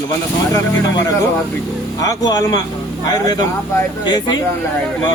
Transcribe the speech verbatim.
వంద సంవత్సరాల క్రితం వరకు ఆకు ఆల్మ ఆయుర్వేదం చేసి